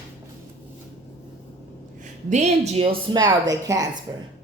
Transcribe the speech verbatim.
Then Jill smiled at Casper.